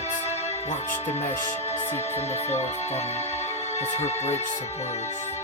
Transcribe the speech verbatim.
Watch the mesh seep from the forward funnel as her bridge submerged.